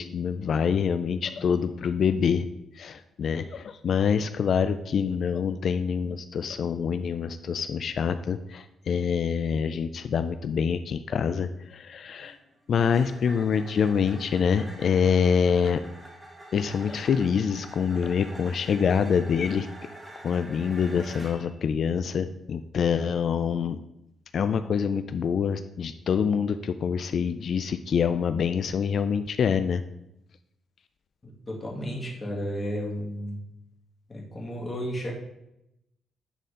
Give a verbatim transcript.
vai realmente todo pro bebê, né? Mas claro que não tem nenhuma situação ruim, nenhuma situação chata. É, a gente se dá muito bem aqui em casa. Mas primordialmente, né? É, eles são muito felizes com o bebê, com a chegada dele, com a vinda dessa nova criança. Então, é uma coisa muito boa. De todo mundo que eu conversei disse que é uma bênção e realmente é, né? Totalmente, cara. É, um- é como eu enxergo.